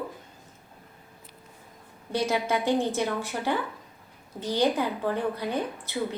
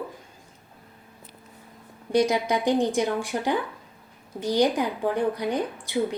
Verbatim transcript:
বেটারটাতে নিচের অংশটা দিয়ে তারপরে ওখানে চুবি